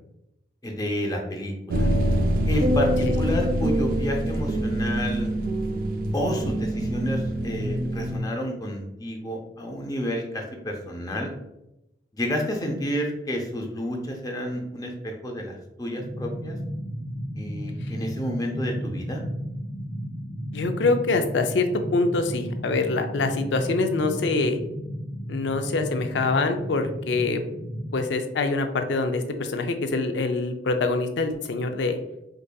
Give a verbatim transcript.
de la película. En particular, cuyo viaje emocional o sus decisiones, eh, resonaron contigo a un nivel casi personal, ¿llegaste a sentir que sus luchas eran un espejo de las tuyas propias, eh, en ese momento de tu vida? Yo creo que hasta cierto punto sí. A ver, la las situaciones no se no se asemejaban porque, pues, es hay una parte donde este personaje, que es el el protagonista, el señor de